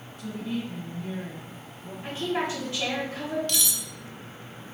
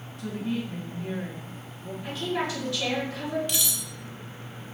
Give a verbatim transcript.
to the evening, Gary. I came back to the chair covered